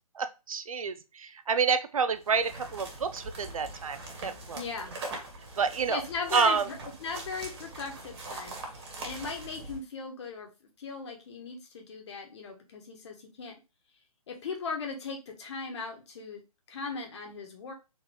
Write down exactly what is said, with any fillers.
Jeez. I mean, I could probably write a couple of books within that time. That well, Yeah. But you know, It's not very, um, pr- it's not very productive then. And it might make him feel good or f- feel like he needs to do that, you know, because he says he can't. If people are going to take the time out to comment on his work